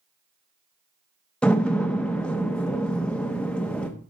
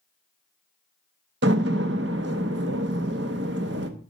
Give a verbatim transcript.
(no speech)